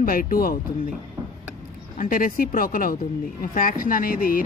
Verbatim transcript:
By two అవుతుంది, అంటే reciprocal అవుతుంది. ఫ్రాక్షన్ అనేది